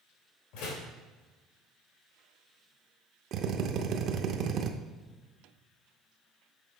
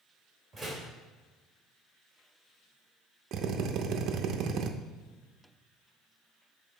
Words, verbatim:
(no speech)